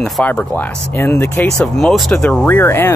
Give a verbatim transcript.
the fiberglass. In the case of most of the rear ends,